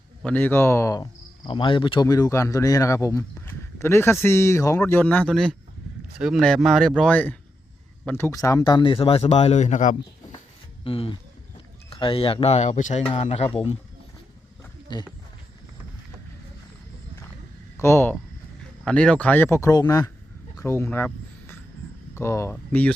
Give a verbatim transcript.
วันนี้ก็เอามาให้ผู้ชมไปดูกันตัวนี้นะครับผมตัวนี้คัสซีของรถยนต์นะตัวนี้เสริมแหนบมาเรียบร้อยบรรทุกสามตันนี่สบายๆเลยนะครับอืมใครอยากได้เอาไปใช้งานนะครับผมนี่ก็อันนี้เราขายเฉพาะโครงนะโครงนะครับก็มีอยู่